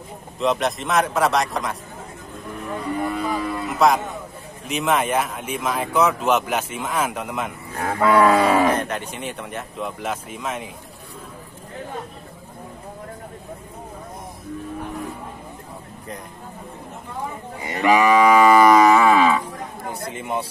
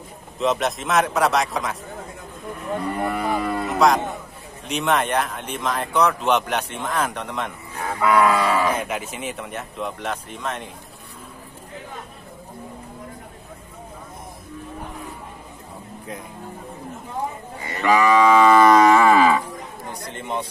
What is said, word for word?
dua belas lima berapa ekor, Mas? empat. lima ya. lima ekor dua belas limaan, teman-teman. Eh, dari sini, teman ya. dua belas lima ini. Oke. Ini selimut